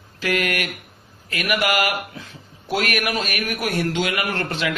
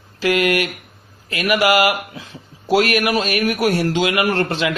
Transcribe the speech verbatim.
ਤੇ ਇਹਨਾਂ ਦਾ ਕੋਈ ਇਹਨਾਂ ਨੂੰ ਇਹ ਵੀ ਕੋਈ ਹਿੰਦੂ ਇਹਨਾਂ ਨੂੰ ਰਿਪਰੈਜ਼ੈਂਟ